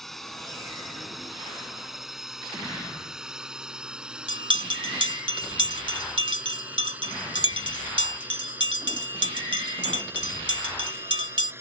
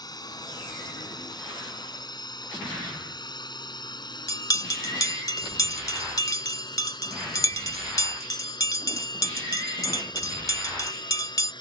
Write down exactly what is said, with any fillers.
(no speech)